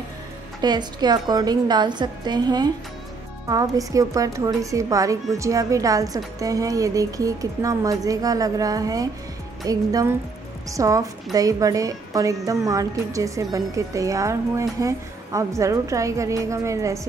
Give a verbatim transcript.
Test के according डाल सकते हैं। आप इसके ऊपर थोड़ी सी बारीक भुजिया भी डाल सकते हैं। ये देखिए कितना मज़े का लग रहा है, एकदम सॉफ्ट दही बड़े और एकदम मार्केट जैसे बनके तैयार हुए हैं। आप ज़रूर ट्राई करिएगा मेरी रेसिपी।